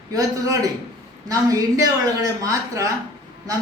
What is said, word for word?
ಇವತ್ತು ನೋಡಿ, ನಮ್ಮ ಇಂಡಿಯಾ ಒಳಗಡೆ ಮಾತ್ರ